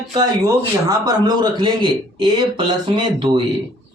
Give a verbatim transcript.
का योग यहाँ पर हम लोग रख लेंगे ए प्लस में दो ए,